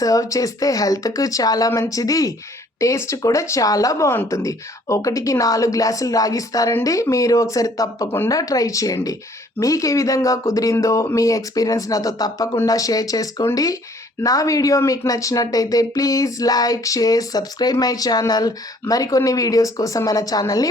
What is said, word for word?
Serve చేస్తే హెల్త్కు చాలా మంచిది, టేస్ట్ కూడా చాలా బాగుంటుంది. ఒకటికి నాలుగు గ్లాసులు రాగిస్తారండి. మీరు ఒకసారి తప్పకుండా ట్రై చేయండి. మీకు ఏ విధంగా కుదిరిందో మీ ఎక్స్పీరియన్స్ నాతో తప్పకుండా షేర్ చేసుకోండి. నా వీడియో మీకు నచ్చినట్టయితే please like, share, subscribe my channel. మరికొన్ని వీడియోస్ కోసం మన ఛానల్ని